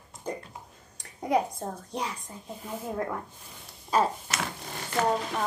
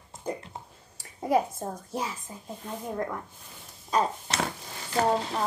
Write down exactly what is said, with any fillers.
three. Okay, so yes, I picked my favorite one. Uh, so, uh,